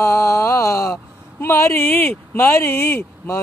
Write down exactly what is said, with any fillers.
Mari, mari, mari.